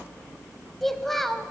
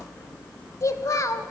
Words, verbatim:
Igual.